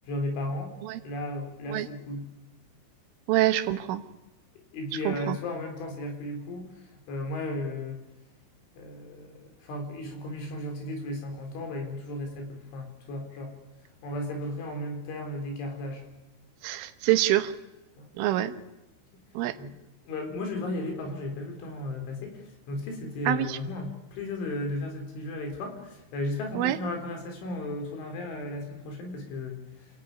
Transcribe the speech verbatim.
genre des parents, Ouais, là là ouais, c'est cool. ouais, je comprends, Et je puis, heu, tu comprends. vois, en même temps, c'est-à-dire que du coup, heu, moi, heu enfin, ils sont, comme ils changent d'identité tous les cinquante ans, bah, ils vont toujours rester à peu près. Enfin, tu vois, genre, on reste à peu près en même terme d'écart d'âge. C'est sûr. Ouais, ouais, ouais. Bon. Euh, moi, je vais devoir y aller, pardon, j'avais pas vu le temps euh, passer. En tout cas, c'était Ah euh, oui, franchement un plaisir de, de faire ce petit jeu avec toi. Euh, j'espère qu'on ouais. continuera la conversation euh, autour d'un verre euh, la semaine prochaine parce que